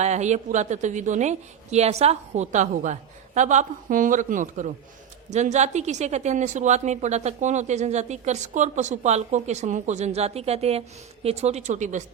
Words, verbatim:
आया है ये पुरातत्वविदों ने कि ऐसा होता होगा। अब आप होमवर्क नोट करो। जनजाति किसे कहते हैं, हमने शुरुआत में पढ़ा था। कौन होते हैं जनजाति? कृषकों और पशुपालकों के समूह को जनजाति कहते हैं। ये छोटी छोटी बस्ती